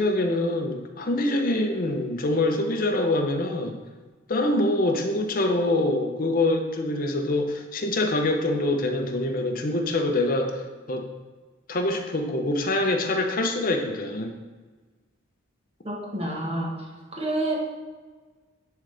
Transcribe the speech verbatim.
생각에는 합리적인 정말 소비자라고 하면은 나는 뭐 중고차로 그거 쪽에서도 신차 가격 정도 되는 돈이면은 중고차로 내가 어, 타고 싶은 고급 사양의 차를 탈 수가 있거든. 그렇구나. 그래,